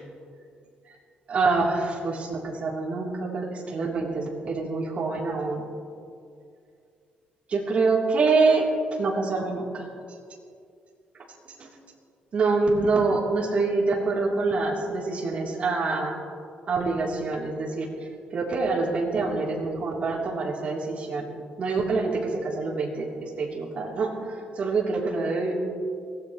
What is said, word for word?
Ah, pues no casarme nunca, pero es que a los veinte eres muy joven aún. Yo creo que no casarme nunca. No, no, no estoy de acuerdo con las decisiones a, a obligación. Es decir, creo que a los veinte aún eres muy joven para tomar esa decisión. No digo que la gente que se casa a los veinte esté equivocada, no. Solo que creo que no debe